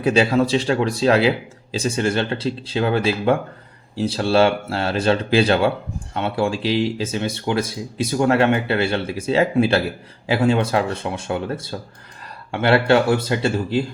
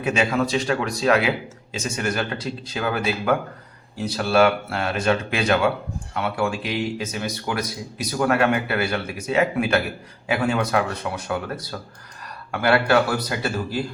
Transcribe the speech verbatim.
কে দেখানোর চেষ্টা করেছি আগে এসএসসি রেজাল্টটা ঠিক সেভাবে দেখবা, ইনশাল্লাহ রেজাল্ট পেয়ে যাবা। আমাকে অনেকেই এস এম এস করেছে, কিছুক্ষণ আগে আমি একটা রেজাল্ট দেখেছি এক মিনিট আগে, এখন এবার সার্ভারের সমস্যা হলো। দেখছো, আমি আর একটা ওয়েবসাইটে ঢুকি,